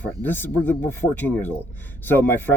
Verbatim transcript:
This we're, we're fourteen years old. So my friend